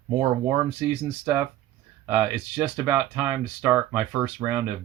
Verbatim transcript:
more warm season stuff. Uh, it's just about time to start my first round of